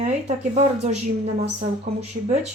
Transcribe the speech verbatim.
Takie bardzo zimne masełko musi być.